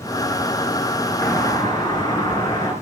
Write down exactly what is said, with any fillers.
(no speech)